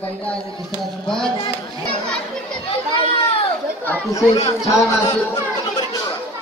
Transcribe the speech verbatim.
तिसरा नंबर अतिशय छान अशी